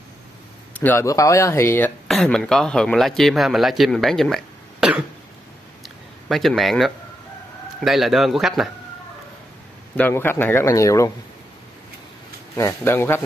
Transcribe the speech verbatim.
Rồi bữa tối á, thì mình có thường mình livestream ha, mình livestream mình bán trên mạng bán trên mạng nữa. Đây là đơn của khách nè, đơn của khách này rất là nhiều luôn nè, đơn của khách